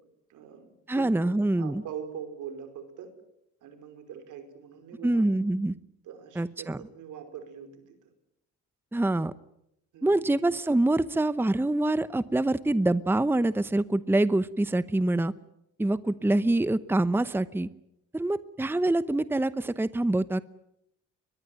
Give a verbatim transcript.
अ, हां ना. हां, हं. पाहू-पाहू बोलला फक्त आणि मग मी त्याला थँक यू म्हणून हं, निघून आलो. हं, हं, हं. तर अशी अच्छा. पद्धत मी वापरली होती तिथं. हां. हं, मग हं. जेव्हा समोरचा वारंवार आपल्यावरती दबाव आणत असेल कुठल्याही गोष्टीसाठी म्हणा किंवा कुठल्याही अ, कामासाठी, तर मग त्यावेळेला तुम्ही त्याला कसं काय थांबवता?